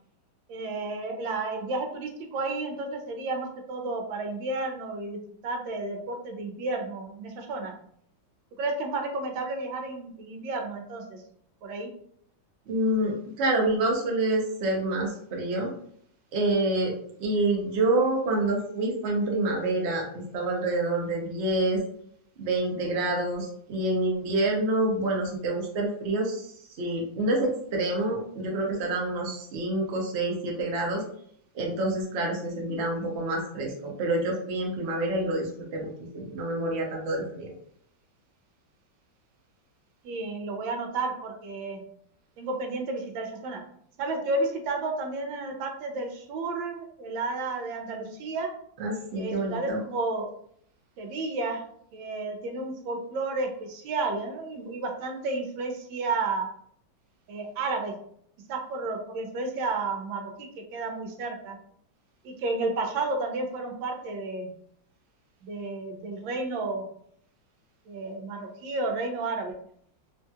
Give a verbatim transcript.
Eh, la, el viaje turístico ahí entonces sería más que todo para invierno y disfrutar de, de deportes de invierno en esa zona. ¿Tú crees que es más recomendable viajar en, en invierno entonces, por ahí? Mm, claro, Bilbao suele ser más frío. Eh, y yo cuando fui fue en primavera, estaba alrededor de diez, veinte grados. Y en invierno, bueno, si te gusta el frío, si no es extremo, yo creo que estarán unos cinco, seis, siete grados. Entonces, claro, se sentirá un poco más fresco. Pero yo fui en primavera y lo disfruté muchísimo, no me moría tanto del frío. Y lo voy a anotar porque tengo pendiente visitar esa zona. ¿Sabes? Yo he visitado también en partes del sur, el área de Andalucía, ah, sí, eh, ciudades como Sevilla, que tiene un folclore especial, ¿no? Y bastante influencia eh, árabe, quizás por, por la influencia marroquí que queda muy cerca, y que en el pasado también fueron parte de, de, del reino eh, marroquí o reino árabe.